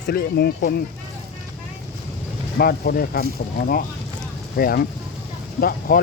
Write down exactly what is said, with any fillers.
สิริมงคลบ้านโพธิคำสมเนาะแฝงนคร